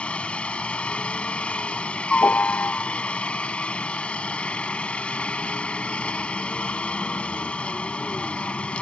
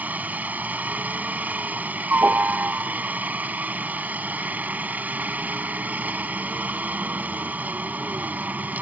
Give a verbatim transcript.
(no speech)